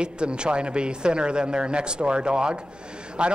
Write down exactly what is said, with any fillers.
and trying to be thinner than their next door dog. I don't